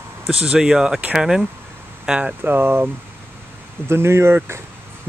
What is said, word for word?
This is a, uh, a Canon at um, the New York